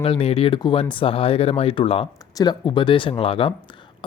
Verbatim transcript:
ങ്ങൾ നേടിയെടുക്കുവാൻ സഹായകരമായിട്ടുള്ള ചില ഉപദേശങ്ങളാകാം.